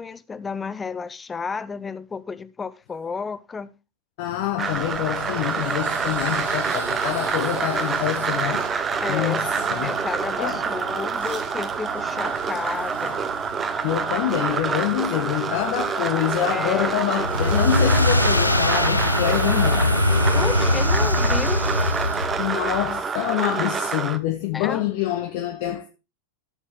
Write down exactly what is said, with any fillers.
para dar uma relaxada, vendo um pouco de fofoca. Ah, também gosto muito disso, né? Cada coisa que acontece, né? É, é cada absurdo que eu fico chocada. Eu também, eu lembro de ver cada coisa. Agora eu tava, eu não sei se você já falar isso, que é verdade. Oxe, ele não viu. Nossa, é um absurdo. Esse É, bando de homem que não tem